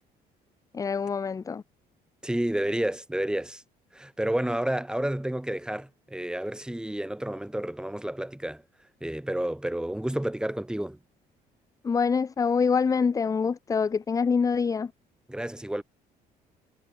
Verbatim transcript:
en algún momento. Sí, deberías, deberías. Pero bueno, ahora, ahora te tengo que dejar. Eh, a ver si en otro momento retomamos la plática. Eh, pero, pero un gusto platicar contigo. Bueno, Saúl, igualmente, un gusto, que tengas lindo día. Gracias, igual.